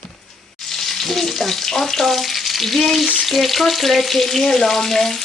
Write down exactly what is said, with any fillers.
I tak oto wiejskie kotlety mielone.